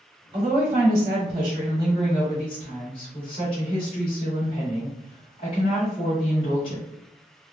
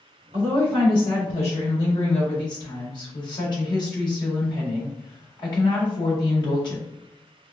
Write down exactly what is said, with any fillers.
Although I find a sad pleasure in lingering over these times, with such a history still impending, I cannot afford the indulgence.